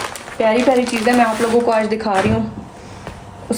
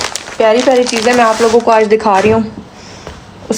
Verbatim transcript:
प्यारी प्यारी चीज़ें मैं आप लोगों को आज दिखा रही हूँ।